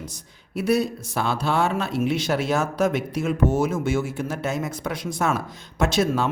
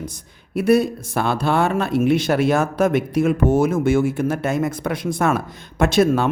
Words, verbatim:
ഇത് സാധാരണ ഇംഗ്ലീഷ് അറിയാത്ത വ്യക്തികൾ പോലും ഉപയോഗിക്കുന്ന ടൈം എക്സ്പ്രഷൻസ് ആണ്. പക്ഷേ